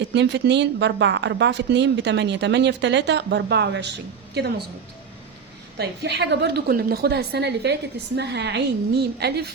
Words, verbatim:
اتنين في اتنين باربعة، اربعة في اتنين بتمانية، تمانية في تلاتة باربعة وعشرين. كده مظبوط. طيب في حاجة برضو كنا بناخدها السنة اللي فاتت اسمها عين ميم ألف